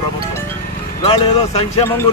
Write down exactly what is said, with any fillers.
ప్రభుత్వం. వాళ్ళు ఏదో సంక్షేమం